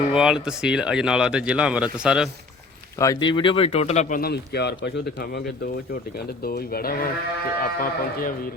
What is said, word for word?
ਵਾਲ ਤਹਿਸੀਲ ਅਜਨਾਲਾ ਤੇ ਜ਼ਿਲ੍ਹਾ ਅੰਮ੍ਰਿਤਸਰ। ਅੱਜ ਦੀ ਵੀਡੀਓ ਵਿੱਚ ਟੋਟਲ ਆਪਾਂ ਤੁਹਾਨੂੰ ਚਾਰ ਪਸ਼ੂ ਦਿਖਾਵਾਂਗੇ, ਦੋ ਝੋਟੀਆਂ ਤੇ ਦੋ ਹੀ ਵੜਾ ਵਾ। ਤੇ ਆਪਾਂ ਪਹੁੰਚੇ ਆ ਵੀਰ